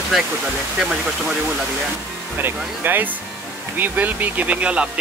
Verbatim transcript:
Track करताले ते माझे कस्टमर येवंक लागले. Correct guys, we will be giving you all update.